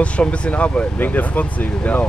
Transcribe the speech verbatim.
muss schon ein bisschen arbeiten. Wegen dann, der Frontsäge, genau. Ja.